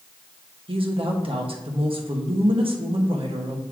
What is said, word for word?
He is without doubt the most voluminous woman writer of